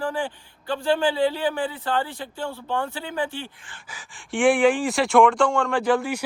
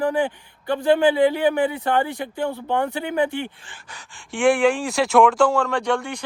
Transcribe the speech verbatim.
उन्होंने कब्जे में ले लिया, मेरी सारी शक्तियाँ उस बांसुरी में थी। ये यहीं से छोड़ता हूँ और मैं जल्दी से